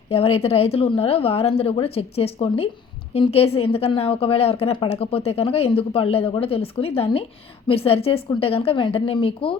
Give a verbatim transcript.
ఎవరైతే రైతులు ఉన్నారో వారందరూ కూడా చెక్ చేసుకోండి. ఇన్ కేసు ఎందుకన్నా ఒకవేళ ఎవరికైనా పడకపోతే కనుక ఎందుకు పడలేదో కూడా తెలుసుకుని దాన్ని మీరు సరి చేసుకుంటే కనుక వెంటనే మీకు